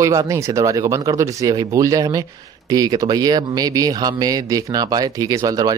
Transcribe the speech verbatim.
कोई बात नहीं, इसे दरवाजे को बंद कर दो जिससे भाई भूल जाए हमें। ठीक है, तो भैया मे भी हमें देख ना पाए। ठीक है, इस वाले दरवाजे